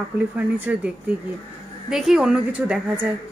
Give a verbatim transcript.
Kakuli furniture দেখতে গিয়ে। দেখি অন্য কিছু দেখা যায়।